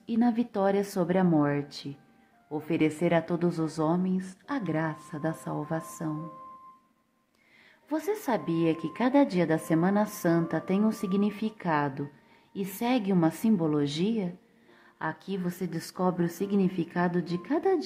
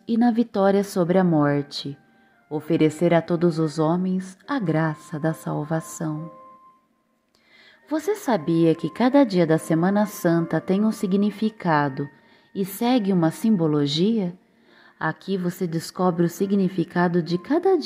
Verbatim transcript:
e na vitória sobre a morte, oferecer a todos os homens a graça da salvação. Você sabia que cada dia da Semana Santa tem um significado e segue uma simbologia? Aqui você descobre o significado de cada dia